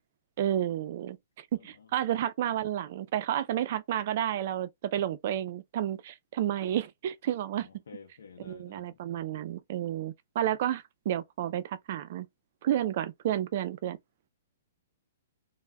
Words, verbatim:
เออเขาอาจจะทักมาวันหลังแต่เขาอาจจะไม่ทักมาก็ได้เราจะไปหลงตัวเองทำทำไมถึงบอกว่าโอเคโอเคเออได้ได้อะไรประมาณนั้นเออว่าแล้วก็เดี๋ยวขอไปทักหาเพื่อนก่อนเพื่อนเพื่อนเพื่อน